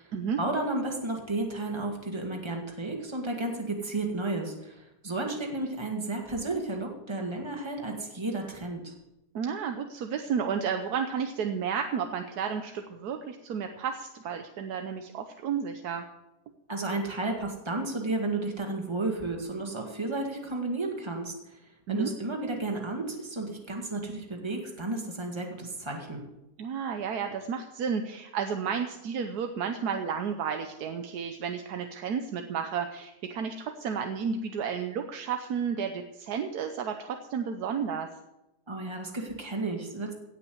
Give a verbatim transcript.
Bau Mhm. dann am besten auf den Teilen auf, die du immer gern trägst und ergänze gezielt Neues. So entsteht nämlich ein sehr persönlicher Look, der länger hält als jeder Trend. Ah, gut zu wissen. Und äh, woran kann ich denn merken, ob ein Kleidungsstück wirklich zu mir passt? Weil ich bin da nämlich oft unsicher. Also ein Teil passt dann zu dir, wenn du dich darin wohlfühlst und es auch vielseitig kombinieren kannst. Wenn du es Mhm. immer wieder gerne anziehst und dich ganz natürlich bewegst, dann ist das ein sehr gutes Zeichen. Ah, ja, ja, das macht Sinn. Also mein Stil wirkt manchmal langweilig, denke ich, wenn ich keine Trends mitmache. Wie kann ich trotzdem einen individuellen Look schaffen, der dezent ist, aber trotzdem besonders? Oh ja, das Gefühl kenne ich. Setz